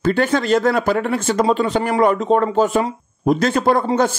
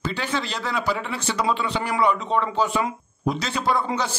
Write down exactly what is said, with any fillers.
petitioner ఏదైనా పర్యటనకు సిద్ధమవుతున్న సమయంలో అడ్డుకోవడం కోసం ఉద్దేశపూర్వకంగా